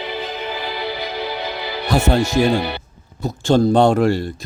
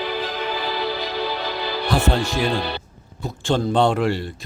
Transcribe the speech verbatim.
화산시에는 북촌 마을을